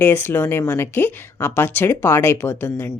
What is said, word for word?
డేస్లోనే మనకి ఆ పచ్చడి పాడైపోతుందండి.